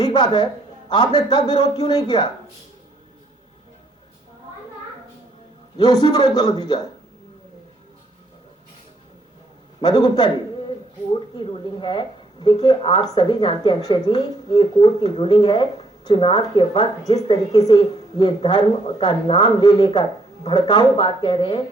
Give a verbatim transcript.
ठीक बात है, आपने तब विरोध क्यों नहीं किया? ये उसी विरोध का नतीजा है। मधु गुप्ता जी, कोर्ट की रूलिंग है। देखिए, आप सभी जानते हैं अक्षय जी, ये कोर्ट की रूलिंग है। चुनाव के वक्त जिस तरीके से ये धर्म का नाम ले लेकर भड़काऊ बात कह रहे हैं,